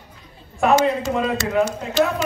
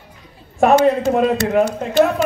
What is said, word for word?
சாவை எடுத்து வரவேற்கிறார்.